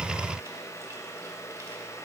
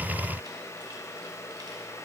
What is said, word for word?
(no speech)